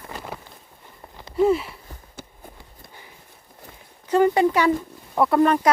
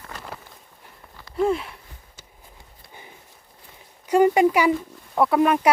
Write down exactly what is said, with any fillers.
คือมันเป็นการออกกำลังกาย